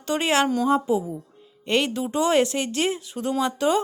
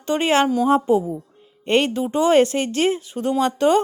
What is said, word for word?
দপ্তরি আর মহাপ্রভু এই দুটো এসএইচজি শুধুমাত্র